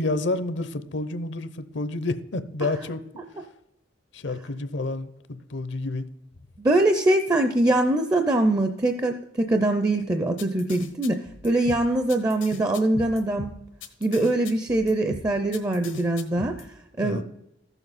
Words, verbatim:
yazar mıdır, futbolcu mudur, futbolcu diye daha çok şarkıcı falan, futbolcu gibi. Böyle şey sanki yalnız adam mı? Tek, tek adam değil tabii, Atatürk'e gittim de. Böyle yalnız adam ya da alıngan adam gibi öyle bir şeyleri, eserleri vardı biraz daha. Ee,